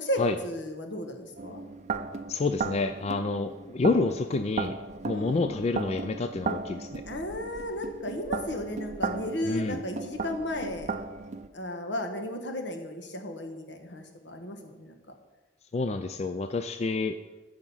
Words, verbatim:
はい。生活はどうなんですか？そうですね。あの、夜遅くに、もう物を食べるのをやめたっていうのが大きいですね。ああ、なんか言いますよね。なんか寝るなんかうん。いちじかんまえ、あ、は何も食べないようにした方がいいみたいな話とかありますもんね、なんか。そうなんですよ。私、